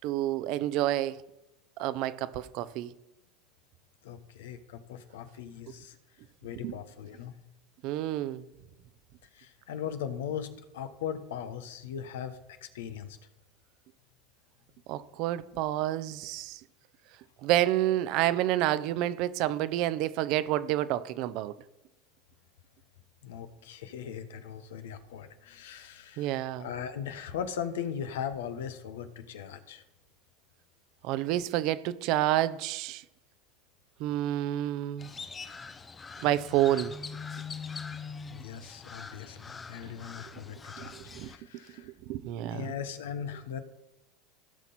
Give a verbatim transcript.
to enjoy uh, my cup of coffee. Okay, cup of coffee is very powerful, you know. Hmm. And what's the most awkward pause you have experienced? Awkward pause. When I'm in an argument with somebody and they forget what they were talking about. Okay, that was very awkward. Yeah. And what's something you have always forgot to charge? Always forget to charge hmm, my phone. Yes, obviously. Everyone will forget to charge. Yeah. Yes, and that